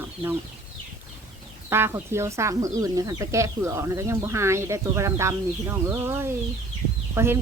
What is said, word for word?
น้องตาเขาเที่ยวซ้ำมืออื่นเนี่ยคันไปแกะเผือกออกเนี่ยก็ยังบ่หายได้ตัวดำๆนี่พี่น้องเอ้ยก็เห็น